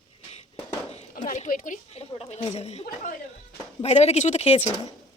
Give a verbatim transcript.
আমরা আরেকটু ওয়েট করি, এটা পুরোটা হয়ে যাবে। বাই দ্য ওয়ে এটা কিছু তো খেয়েছে।